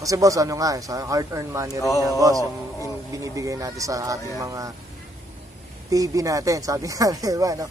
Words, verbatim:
Kasi boss, ano nga eh, sa hard-earned money rin oh, na boss, yung in, binibigay natin sa ating yeah. mga P B natin, sabi nga, diba, no?